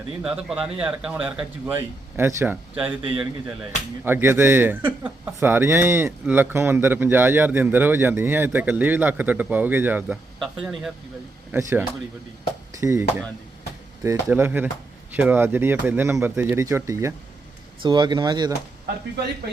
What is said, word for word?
ਨਹੀਂ ਹੁੰਦਾ ਤਾਂ ਪਤਾ ਨਹੀਂ ਯਾਰ ਕਾ ਹੁਣ ਯਾਰ ਕਾ ਜੂਆ ਹੀ ਅੱਛਾ ਚਾਹੇ ਦੇ ਜਾਣਗੇ ਚੱਲ ਆਣਗੇ ਅੱਗੇ ਤੇ ਸਾਰੀਆਂ ਹੀ ਲੱਖੋਂ ਅੰਦਰ ਪੰਜਾਹ ਹਜ਼ਾਰ ਦੇ ਅੰਦਰ ਹੋ ਜਾਂਦੀਆਂ ਅੱਜ ਤਾਂ ਇਕੱਲੀ ਵੀ ਲੱਖ ਤੋਂ ਟਪਾਓਗੇ ਜਾਪਦਾ ਟੱਪ ਜਾਣੀ ਹੱਥੀ ਭਾਜੀ ਅੱਛਾ ਬੜੀ ਵੱਡੀ ਠੀਕ ਹੈ ਹਾਂਜੀ ਤੇ ਚਲੋ ਫਿਰ ਸ਼ੁਰੂਆਤ ਜਿਹੜੀ ਆ ਪਹਿਲੇ ਨੰਬਰ ਤੇ ਜਿਹੜੀ ਝੋਟੀ ਆ ਸੂਆ ਕਿਨਵਾ ਚ ਇਹਦਾ ਹਰਪੀ ਭਾਜੀ